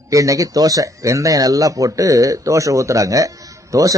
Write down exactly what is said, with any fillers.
இன்னைக்கு தோசை வெந்தயம் நல்லா போட்டு தோசை ஊத்துறாங்க. தோசை